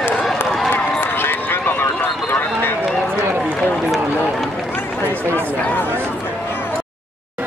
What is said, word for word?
Smith on the return for the Redskins. He's got to be holding on now.